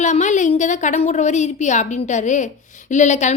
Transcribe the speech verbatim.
இல்லை இங்கே தான் கடை மூடுற வரை இருப்பியா அப்படின்ட்டாரு. இல்லை இல்லை கிளம்ப